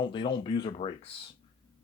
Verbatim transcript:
They don't use their brakes.